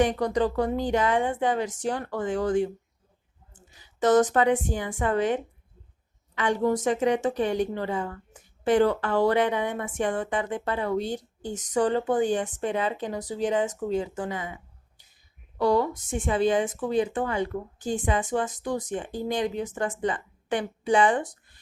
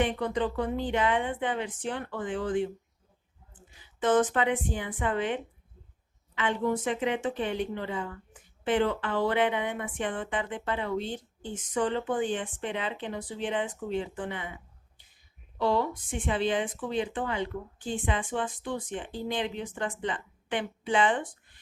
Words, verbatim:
Se encontró con miradas de aversión o de odio. Todos parecían saber algún secreto que él ignoraba, pero ahora era demasiado tarde para huir y solo podía esperar que no se hubiera descubierto nada. O, si se había descubierto algo, quizás su astucia y nervios templados